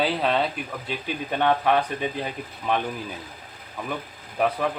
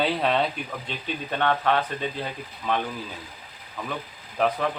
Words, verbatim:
नहीं है कि ऑब्जेक्टिव इतना था से दे दिया है कि मालूम ही नहीं। हम लोग दसवां